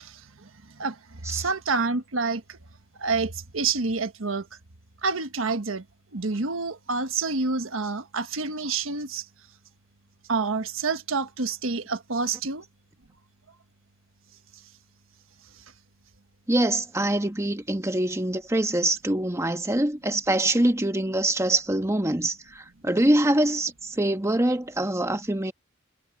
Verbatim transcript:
Uh, Sometimes, like uh, especially at work, I will try that. Do you also use uh, affirmations or self talk to stay a positive? Yes, I repeat encouraging the phrases to myself, especially during the stressful moments. Uh, Do you have a s- favorite uh, affirmation?